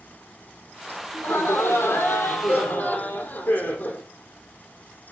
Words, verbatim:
(no speech)